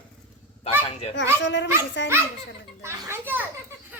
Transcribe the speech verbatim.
আসলে